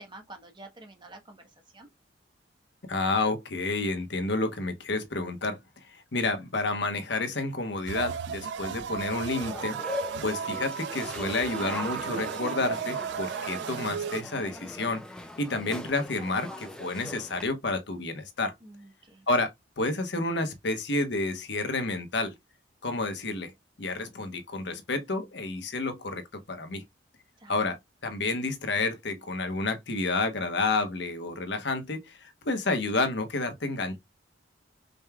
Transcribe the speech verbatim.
tema cuando ya terminó la conversación. Ah, ok, entiendo lo que me quieres preguntar. Mira, para manejar esa incomodidad después de poner un límite, pues fíjate que suele ayudar mucho recordarte por qué tomaste esa decisión y también reafirmar que fue necesario para tu bienestar. Mm, ok. Ahora, puedes hacer una especie de cierre mental, como decirle, ya respondí con respeto e hice lo correcto para mí. Ya. Ahora, también distraerte con alguna actividad agradable o relajante, pues ayuda a no quedarte enganchado